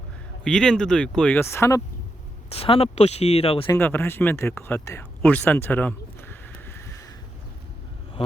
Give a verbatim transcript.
이랜드도 있고, 이거 산업 산업도시라고 생각을 하시면 될 것 같아요. 울산처럼.